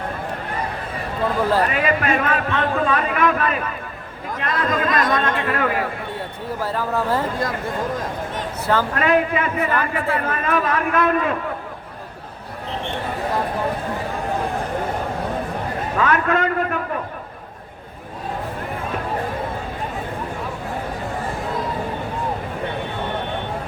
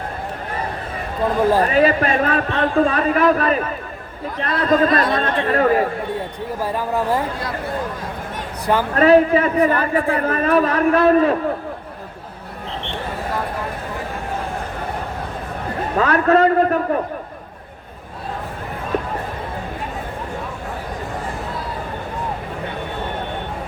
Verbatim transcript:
कौन बोल रहा है? ये पहलवान फालतू बाहर दिखाओ सारे। ग्यारह सौ के पहलवान आके खड़े हो गए। बढ़िया, ठीक है भाई, राम राम है शाम। अरे कैसे राम के पहलवान आओ बाहर दिखाओ उनको, बाहर करो उनको सबको।